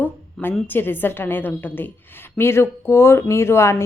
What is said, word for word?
మంచి రిజల్ట్ అనేది ఉంటుంది. మీరు కో మీరు ఆ